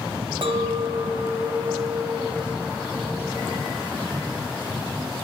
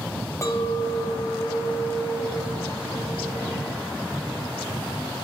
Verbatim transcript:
(no speech)